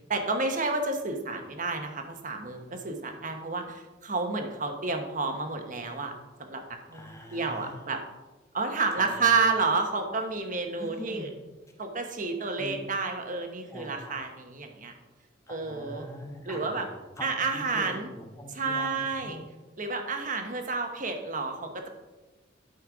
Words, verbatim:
แต่ก็ไม่ใช่ว่าจะสื่อสารไม่ได้นะคะภาษามือก็สื่อสารได้เพราะว่าเขาเหมือนเขาเตรียมพร้อมมาหมดแล้วอะสำหรับนักท่องเที่ยวอะอาแบบอ๋อถามราคาเหรอเขาก็มีเมนูอืที่มเขาก็ชี้ตัวเลขได้ว่าเออนี่คือราคานี้อย่างเงี้ยเอออาหรือว่าแบบอาอาหาร หารกลุ่มท่องใชเที่ยว ่หรือแบบอาหารเธอจะเอาเผ็ดเหรอเขาก็จะ